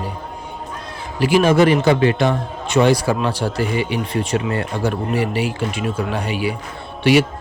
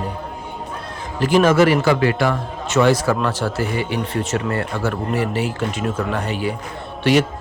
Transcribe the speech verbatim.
लेकिन अगर इनका बेटा चॉइस करना चाहते हैं इन फ्यूचर में, अगर उन्हें नहीं कंटिन्यू करना है ये, तो ये